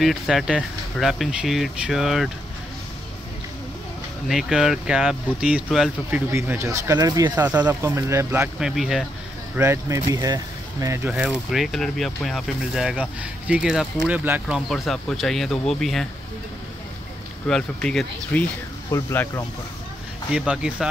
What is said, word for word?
complete set है, wrapping sheet, shirt, नेकर, cap, booties twelve fifty rupees में just. Colour भी साथ साथ आपको मिल रहा है, ब्लैक में भी है, रेड में भी है, में जो है वो ग्रे कलर भी आपको यहाँ पे मिल जाएगा। ठीक है, पूरे ब्लैक रॉम्पर्स आपको चाहिए तो वो भी हैं ट्वेल्व फिफ्टी के थ्री फुल ब्लैक रॉम्पर। ये बाकी